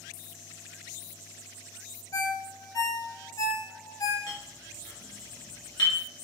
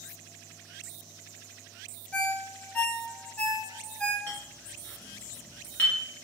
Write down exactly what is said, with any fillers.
(no speech)